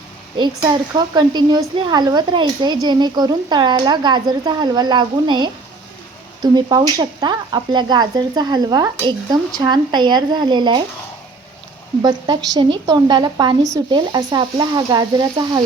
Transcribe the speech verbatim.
एकसारखं कंटिन्युअसली हलवत राहायचं आहे जेणेकरून तळाला गाजरचा हलवा लागू नये। तुम्ही पाहू शकता आपला गाजरचा हलवा एकदम छान तयार झालेला आहे। बघता क्षणी तोंडाला पाणी सुटेल असा आपला हा गाजराचा हलवा